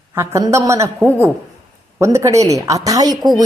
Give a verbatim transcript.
ಆ ಕಂದಮ್ಮನ ಕೂಗು ಒಂದು ಕಡೆಯಲ್ಲಿ, ಆ ತಾಯಿ ಕೂಗು